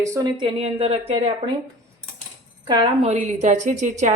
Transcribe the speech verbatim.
લેશો ને તેની અંદર અત્યારે આપણે કાળા મરી લીધા છે, જે ચાર